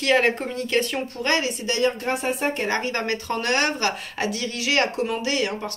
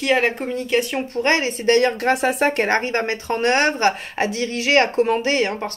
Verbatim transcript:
qui a la communication pour elle, et c'est d'ailleurs grâce à ça qu'elle arrive à mettre en œuvre, à diriger, à commander, hein, parce